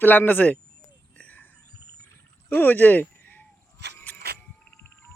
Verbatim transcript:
plan আছে ও যে